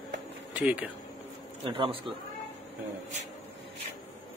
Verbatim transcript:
ठीक है, इंट्रामस्कुलर।